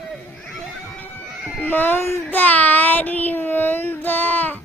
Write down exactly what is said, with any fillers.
Mom, Daddy, Mom, Dad.